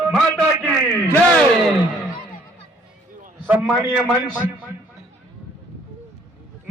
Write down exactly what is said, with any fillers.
माता की जय। सम्मानीय मंच